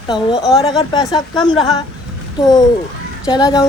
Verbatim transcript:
तो और अगर पैसा कम रहा तो चला जाऊँ